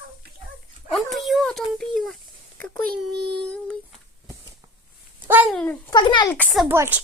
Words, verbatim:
Он бьет, он бьет. Какой милый. Ладно, погнали к собачке.